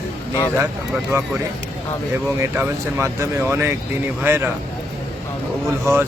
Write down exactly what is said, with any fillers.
নিয়ে যাক, আমরা দোয়া করি এবং এই ট্রাভেলসের মাধ্যমে অনেক দিনী ভাইরা কবুল হজ